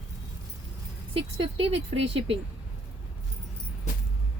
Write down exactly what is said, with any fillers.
Six fifty with free shipping.